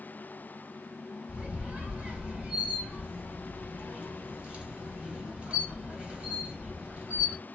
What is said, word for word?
(no speech)